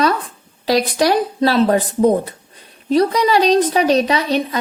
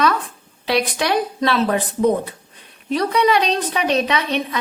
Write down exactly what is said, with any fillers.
of text and numbers both. You can arrange the data in